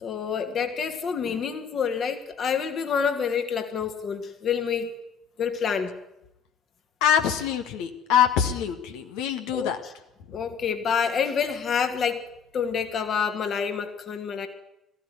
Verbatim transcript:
So that is so meaningful. Like I will be gonna visit Lucknow soon. We'll meet. We'll plan. Absolutely, absolutely. We'll do that. Okay, bye. And we'll have like tunde kebab, malai makhan, malai.